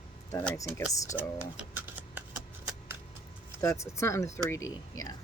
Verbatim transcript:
that I think is still, that's, it's not in the three D, yeah.